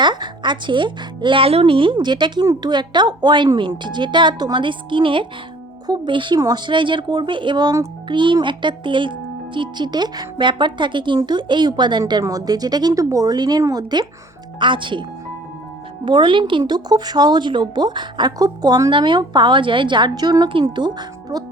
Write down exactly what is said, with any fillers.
আছে ল্যালোনিল, যেটা কিন্তু একটা অয়েনমেন্ট, যেটা তোমাদের স্কিনের খুব বেশি ময়শ্চারাইজার করবে এবং ক্রিম একটা তেল চিটচিটে ব্যাপার থাকে কিন্তু এই উপাদানটার মধ্যে, যেটা কিন্তু বোরোলিনের মধ্যে আছে। বোরোলিন কিন্তু খুব সহজলভ্য আর খুব কম দামেও পাওয়া যায়, যার জন্য কিন্তু